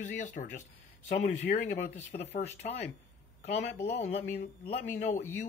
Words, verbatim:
enthusiast or just someone who's hearing about this for the first time, comment below and let me let me know what you